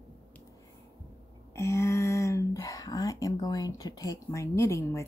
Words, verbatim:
And I am going to take my knitting with